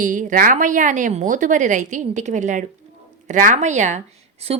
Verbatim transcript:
రామయ్య అనే మోతుబరి రైతు ఇంటికి వెళ్ళాడు. రామయ్య